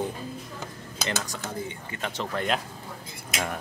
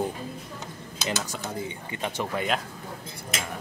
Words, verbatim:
enak sekali, kita coba ya. Nah,